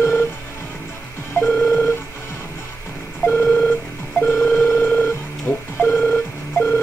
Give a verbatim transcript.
(no speech)